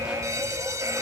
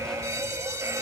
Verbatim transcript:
(no speech)